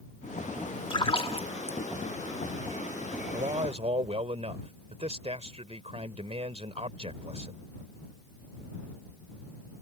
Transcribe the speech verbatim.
Law is all well enough, but this dastardly crime demands an object lesson.